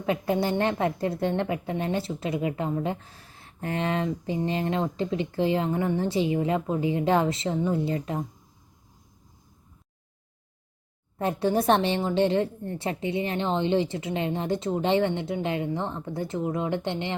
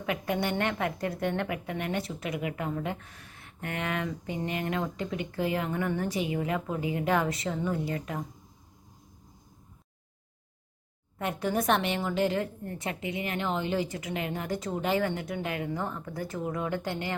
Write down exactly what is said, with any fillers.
പെട്ടെന്ന് തന്നെ പരത്തിയെടുത്ത് തന്നെ പെട്ടെന്ന് തന്നെ ചുട്ടെടുക്കുക കേട്ടോ. നമ്മുടെ പിന്നെ അങ്ങനെ ഒട്ടിപ്പിടിക്കുകയോ അങ്ങനെ ഒന്നും ചെയ്യൂല, പൊടിയുടെ ആവശ്യമൊന്നുമില്ല കേട്ടോ. പരത്തുന്ന സമയം കൊണ്ട് ഒരു ചട്ടിയിൽ ഞാൻ ഓയിൽ ഒഴിച്ചിട്ടുണ്ടായിരുന്നു, അത് ചൂടായി വന്നിട്ടുണ്ടായിരുന്നു. അപ്പോൾ ഇത് ചൂടോടെ തന്നെ